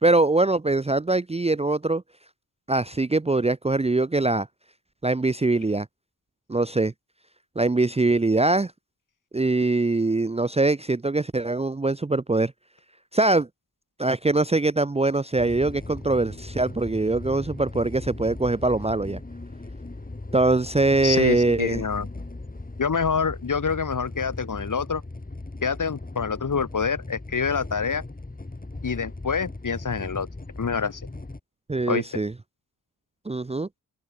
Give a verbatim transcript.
Pero bueno, pensando aquí en otro, así que podría escoger, yo digo que la, la invisibilidad, no sé, la invisibilidad y no sé, siento que será un buen superpoder. O sea, ah, es que no sé qué tan bueno sea, yo digo que es controversial porque yo digo que es un superpoder que se puede coger para lo malo ya. Sí, sí, Entonces, no. Yo mejor, yo creo que mejor quédate con el otro, quédate con el otro superpoder, escribe la tarea y después piensas en el otro. Es mejor así. sí, ¿Oíste? sí. Ujú.